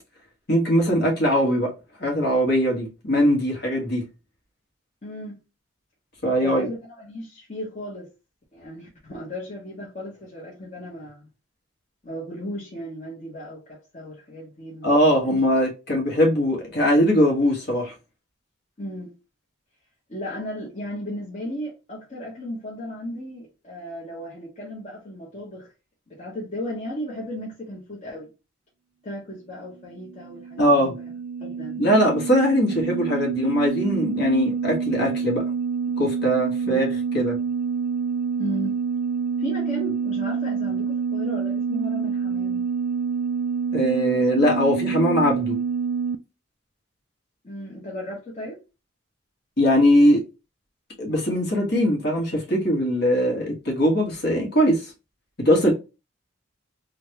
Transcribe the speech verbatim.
ممكن مثلا اكل عربي بقى، الحاجات العربيه دي، مندي، الحاجات دي. امم لا، فيا الاكل ده انا ماليش فيه خالص يعني. ما اقدرش افيدك خالص عشان الاكل ده انا ما ما باكلهوش يعني. مندي بقى وكبسه والحاجات دي اه ماليش فيه. هما كانوا بيحبوا، كان عايزين يجربوه الصراحه. امم لا، انا ال- يعني بالنسبه لي اكتر اكل مفضل عندي، آه لو هنتكلم بقى في المطابخ بتاعت الدول، يعني بحب المكسيكان فود قوي. تاكوز بقى وفاهيتا والحاجات دي اه بحبها جدا. لا لا، بس انا اهلي مش هيحبوا الحاجات دي، هم عايزين يعني اكل اكل بقى، كفته فراخ كده. امم في مكان مش عارفه اذا عندكم في القاهره ولا لأ، اسمه هرم الحمام. آه لا، هو في حمام عبده. امم انت جربته طيب؟ يعني بس من سنتين، فانا مش هفتكر ال- التجربه، بس يعني كويس. انت اصلا